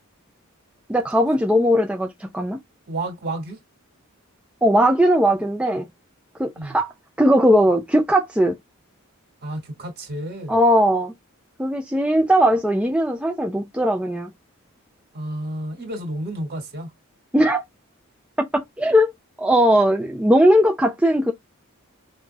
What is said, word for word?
근데 가본 지 너무 오래돼가지고 잠깐만. 와, 와규? 어, 와규는 와규인데 그, 응. 아, 그거 그거 규카츠. 아, 규카츠. 어, 그게 진짜 맛있어. 입에서 살살 녹더라 그냥. 아, 입에서 녹는 돈가스야? 어, 녹는 것 같은 그